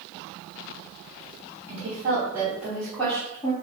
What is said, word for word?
And he felt that though his question